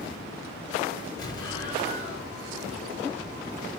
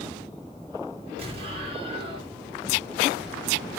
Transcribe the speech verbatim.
(no speech)